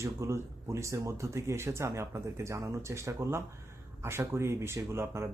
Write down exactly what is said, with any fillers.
অভিযোগগুলো পুলিশের মধ্য থেকে এসেছে, আমি আপনাদেরকে জানানোর চেষ্টা করলাম। আশা করি এই বিষয়গুলো আপনারা